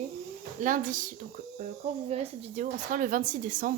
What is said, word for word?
lundi. Donc euh, quand vous verrez cette vidéo, on sera le vingt-six décembre.